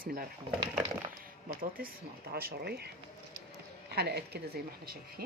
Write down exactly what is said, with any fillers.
بسم الله الرحمن الرحيم. بطاطس مقطعه شرايح حلقات كده زي ما احنا شايفين.